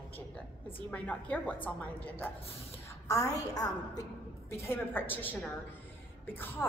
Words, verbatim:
agenda, as you may not care what's on my agenda. I um, be became a practitioner because